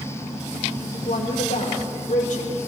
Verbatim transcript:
One to the left, Richie.